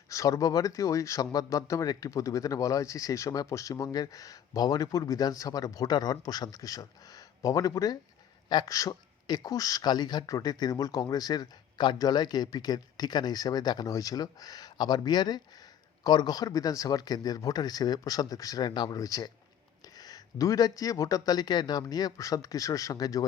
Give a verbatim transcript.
সর্বভারতীয় ওই সংবাদ মাধ্যমের একটি প্রতিবেদনে বলা হয়েছে, সেই সময় পশ্চিমবঙ্গের ভবানীপুর বিধানসভার ভোটার হন প্রশান্ত কিশোর। ভবানীপুরে একশো একুশ কালীঘাট রোডে তৃণমূল কংগ্রেসের কার্যালয়কে পিকের ঠিকানা হিসেবে দেখানো হয়েছিল। আবার বিহারে করগহর বিধানসভার কেন্দ্রের ভোটার হিসেবে প্রশান্ত কিশোরের নাম রয়েছে। দুই রাজ্যে ভোটার তালিকায় নাম নিয়ে প্রশান্ত কিশোরের সঙ্গে যোগাযোগ